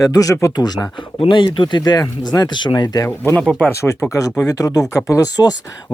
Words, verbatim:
дуже потужна. У неї тут йде, знаєте, що в неї йде? Вона, по-перше, ось покажу, повітродувка пилосос.